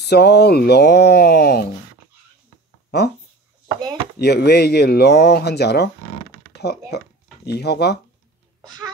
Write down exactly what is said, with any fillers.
so long. 어? 네. 얘, 왜 이게 long 한지 알아? 터, 혀, 이 혀가?